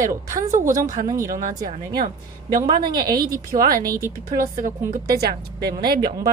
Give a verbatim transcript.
탄소 고정 반응이 일어나지 않으면 명반응의 에이디피와 엔에이디피 플러스가 공급되지 않기 때문에 명반응